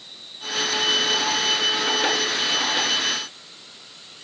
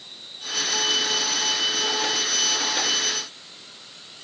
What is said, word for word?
(no speech)